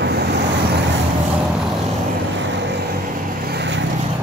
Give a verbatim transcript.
(no speech)